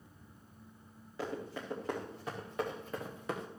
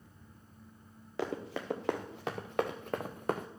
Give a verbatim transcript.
(no speech)